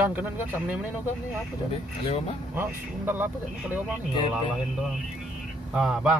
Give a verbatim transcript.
Kan kanan kan sama nemenin kan nih apa jadi? Lewat mah? Oh, sundal apa jadi? Lewat mah? Lalahin doang. Ah, Bang.